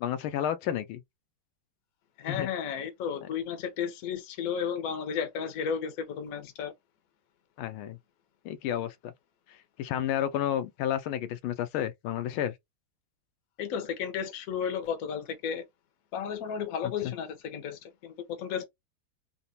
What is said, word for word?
বাংলাদেশে খেলা হচ্ছে নাকি? হ্যাঁ হ্যাঁ, এই তো দুই ম্যাচের টেস্ট সিরিজ ছিল এবং বাংলাদেশ একটা ম্যাচ হেরেও গেছে প্রথম ম্যাচটা। হায় হায়, এই কি অবস্থা! কি সামনে আরো কোনো খেলা আছে নাকি, টেস্ট ম্যাচ আছে বাংলাদেশের? এই তো সেকেন্ড টেস্ট শুরু হলো গতকাল থেকে। বাংলাদেশ মোটামুটি ভালো আচ্ছা। পজিশনে আছে সেকেন্ড টেস্টে, কিন্তু প্রথম টেস্ট